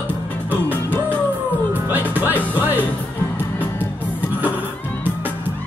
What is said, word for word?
Vai, vai, vai!